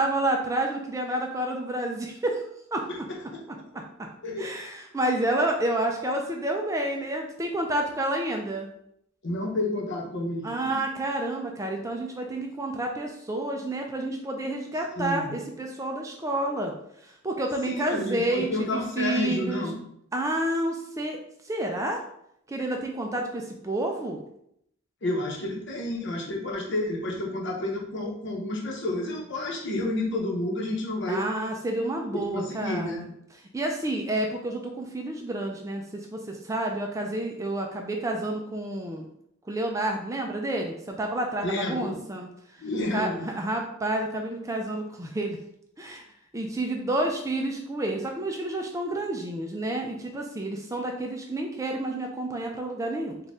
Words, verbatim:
Tava lá atrás, não queria nada com a Hora do Brasil. Mas ela, eu acho que ela se deu bem, né? Tu tem contato com ela ainda? Não tenho contato com a menina. Ah, caramba, cara. Então a gente vai ter que encontrar pessoas, né? Pra gente poder resgatar Sim. esse pessoal da escola. Porque eu também Sim, casei, tive filhos. Ah, você... será que ele ainda tem contato com esse povo? Eu acho que ele tem. Eu acho que ele pode ter, ele pode ter um contato ainda com, com algumas pessoas. Eu acho que reunir todo mundo a gente não vai... Ah, seria uma boa, cara. Né? E assim, é porque eu já tô com filhos grandes, né? Não sei se você sabe, eu casei, eu acabei casando com, com o Leonardo, lembra dele? Você tava lá atrás da bagunça? Rapaz, eu acabei me casando com ele. E tive dois filhos com ele. Só que meus filhos já estão grandinhos, né? E tipo assim, eles são daqueles que nem querem mais me acompanhar para lugar nenhum.